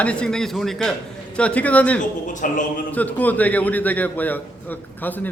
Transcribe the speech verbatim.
많이 찍는 게 좋으니까 저 디크사님 이거 보고 잘 나오면 저 그거 되게 우리 되게 뭐야 어, 가수님